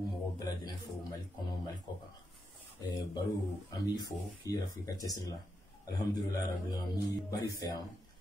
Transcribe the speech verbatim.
mɔgɔ bɛɛ lajɛlen fo Mali kɔnɔ Mali kɔ kan eh baro an b'i fo k'i yɛrɛ fo i ka cɛsiri la alhamdulillah rabbil alamin bari fɛ yan